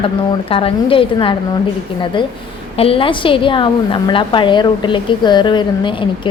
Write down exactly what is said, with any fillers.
നടന്നുകൊണ്ട് കറക്റ്റായിട്ട് നടന്നുകൊണ്ടിരിക്കുന്നത്. എല്ലാം ശരിയാവും, നമ്മൾ ആ പഴയ റൂട്ടിലേക്ക് കയറി വരുന്ന എനിക്ക്